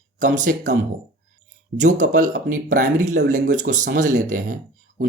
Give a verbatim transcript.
कम से कम हो। जो कपल अपनी प्राइमरी लव लैंग्वेज को समझ लेते हैं